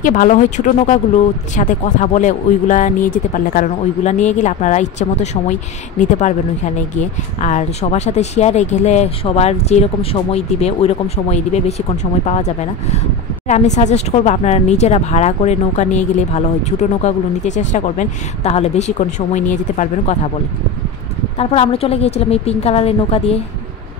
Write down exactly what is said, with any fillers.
ভালো হয় ছোটো নৌকাগুলোর সাথে কথা বলে ওইগুলা নিয়ে যেতে পারলে, কারণ ওইগুলা নিয়ে গেলে আপনারা ইচ্ছে মতো সময় নিতে পারবেন ওইখানে গিয়ে। আর সবার সাথে শেয়ারে গেলে সবার যেরকম সময় দিবে ওই রকম সময় দিবে, বেশিক্ষণ সময় পাওয়া যাবে না। আমি সাজেস্ট করবো আপনারা নিজেরা ভাড়া করে নৌকা নিয়ে গেলে ভালো হয়, ছোটো নৌকাগুলো নিতে চেষ্টা করবেন, তাহলে বেশিক্ষণ সময় নিয়ে যেতে পারবেন কথা বলে। তারপর আমরা চলে গিয়েছিলাম এই পিঙ্ক কালারের নৌকা দিয়ে।